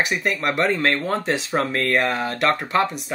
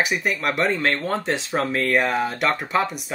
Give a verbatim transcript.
I actually think my buddy may want this from me, uh, Doctor Poppenstein.